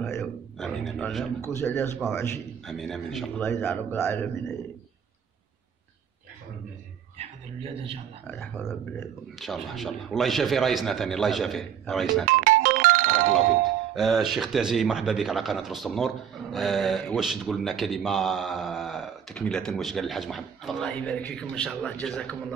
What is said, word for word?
آمين آمين إن شاء الله. كل سنة أسمع وعشرين. آمين آمين إن شاء الله. الله يجعل رب العالمين يحفظ البلاد إن شاء الله. يحفظ البلاد إن شاء الله إن شاء الله. والله يشافي رئيسنا ثاني، الله يشافيه رئيسنا. بارك الله فيك. آه الشيخ تازي مرحبا بك على قناة رستم نور. آه واش تقول لنا كلمة تكملة واش قال الحاج محمد؟ الله يبارك فيكم إن شاء الله، جزاكم الله.